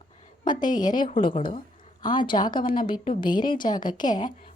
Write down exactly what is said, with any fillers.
ಮತ್ತು ಎರೆಹುಳುಗಳು ಆ ಜಾಗವನ್ನು ಬಿಟ್ಟು ಬೇರೆ ಜಾಗಕ್ಕೆ